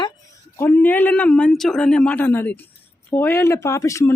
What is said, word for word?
కొన్నేళ్ళన్నా మంచోడు అనే మాట అనాలి. పోయేళ్ళ పాపిష్టం